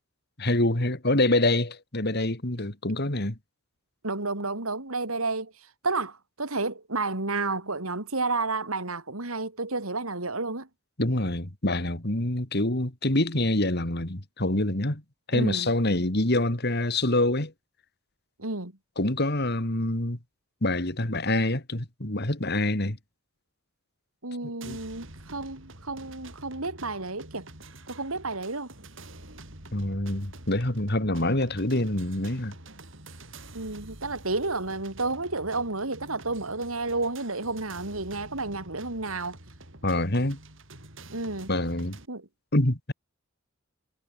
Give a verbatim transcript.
Haru hay ở đây by đây, đây by đây cũng được, cũng có nè. Đúng đúng đúng đúng, đây đây đây. Tức là tôi thấy bài nào của nhóm Tiara bài nào cũng hay, tôi chưa thấy bài nào dở luôn á. Đúng rồi, bài nào cũng kiểu cái beat nghe vài lần là hầu như là nhớ. Thế mà Ừ. sau này Giyon ra solo ấy Ừ. cũng có um, bài gì ta, bài ai á, tôi thích, bài thích bài ai này. Ừm, không không không biết bài đấy kìa, tôi không biết bài đấy luôn. Ừm, để hôm hôm nào mở ra thử đi mình lấy à. Ừm, chắc là tí nữa mà tôi không nói chuyện với ông nữa thì chắc là tôi mở tôi nghe luôn, chứ để hôm nào làm gì nghe có bài nhạc để hôm nào. Ờ ha, Ừm. mà